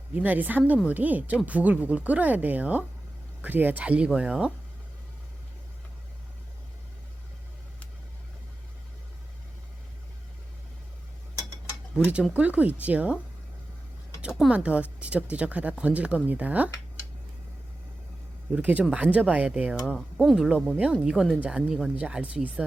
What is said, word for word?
미나리 삶는 물이 좀 부글부글 끓어야 돼요. 그래야 잘 익어요. 물이 좀 끓고 있지요. 조금만 더 뒤적뒤적 하다 건질 겁니다. 이렇게 좀 만져봐야 돼요. 꼭 눌러보면 익었는지 안 익었는지 알 수 있어요.